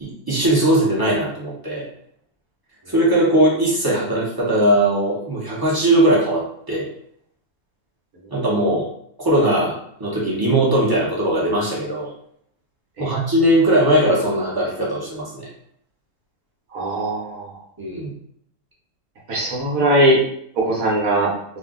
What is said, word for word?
い一緒に過ごせてないなと思って、それからこう一切働き方をもうひゃくはちじゅうどぐらい変わって、なんかもうコロナの時リモートみたいな言葉が出ましたけど、もうはちねんくらい前からそんな働き方をしてますね。ああ。うん。やっぱりそのぐらいお子さんが